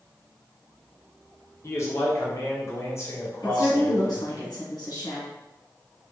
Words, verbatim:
He is like a man glancing It across certainly the looks open. like it, said Missus Shack.